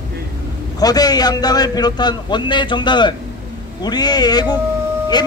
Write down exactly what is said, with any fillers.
거대 양당을 비롯한 원내 정당은 우리의 애국